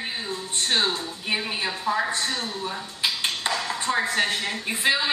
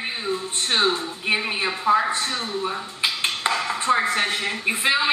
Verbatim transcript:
you to give me a part two twerk session. You feel me?